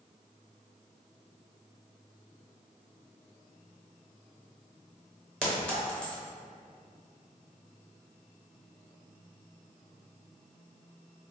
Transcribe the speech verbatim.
(no speech)